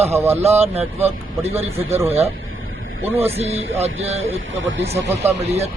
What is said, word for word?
हवाला नैटवर्क बड़ी बारी फिगर होया, उन्होंने असी अज एक वड्डी सफलता मिली है।